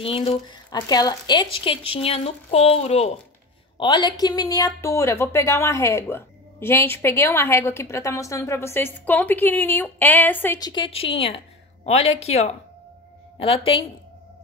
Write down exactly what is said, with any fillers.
lindo, aquela etiquetinha no couro. Olha que miniatura, vou pegar uma régua. Gente, peguei uma régua aqui pra estar mostrando pra vocês quão pequenininho é essa etiquetinha. Olha aqui, ó. Ela tem